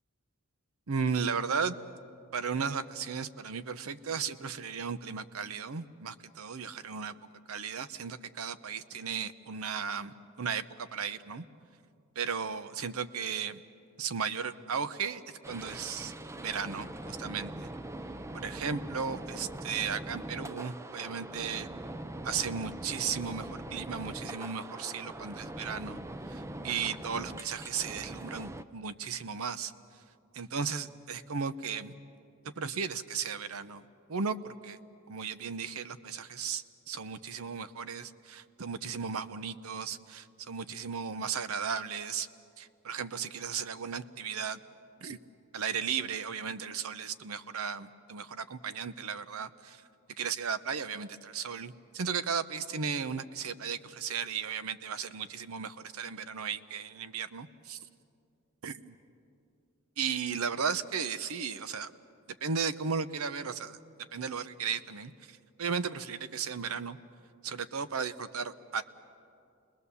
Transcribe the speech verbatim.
Mm, La verdad, para unas vacaciones para mí perfectas, yo preferiría un clima cálido, más que todo viajar en una época cálida. Siento que cada país tiene una, una época para ir, ¿no? Pero siento que su mayor auge es cuando es verano, justamente. Por ejemplo, este, acá en Perú, obviamente hace muchísimo mejor clima, muchísimo mejor cielo cuando es verano y todos los paisajes se deslumbran muchísimo más. Entonces es como que tú prefieres que sea verano. Uno, porque como ya bien dije, los paisajes son muchísimo mejores, son muchísimo más bonitos, son muchísimo más agradables. Por ejemplo, si quieres hacer alguna actividad al aire libre, obviamente el sol es tu mejor, a- tu mejor acompañante, la verdad. Si quieres ir a la playa, obviamente está el sol. Siento que cada país tiene una especie de playa que ofrecer y obviamente va a ser muchísimo mejor estar en verano ahí que en invierno. Y la verdad es que sí, o sea, depende de cómo lo quiera ver, o sea, depende del lugar que quiera ir también. Obviamente preferiré que sea en verano, sobre todo para disfrutar